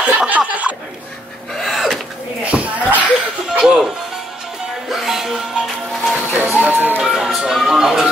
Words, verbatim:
Whoa. Okay, so that's it. So I want